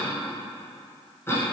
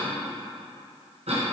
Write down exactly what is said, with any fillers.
(no speech)